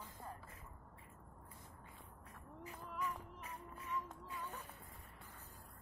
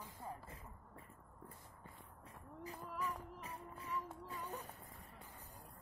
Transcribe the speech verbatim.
Wow, wow, wow, wow.